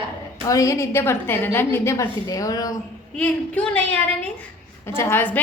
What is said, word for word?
ಅವಳಿಗೆ ನಿದ್ದೆ ಬರ್ತಾ ಇಲ್ಲ, ನಂಗೆ ನಿದ್ದೆ ಬರ್ತಿದ್ದೆ. ಅವಳು ಏನು ಕ್ಯೂ ನೈ ಯಾರ ನೀ? अच्छा हस्बैंड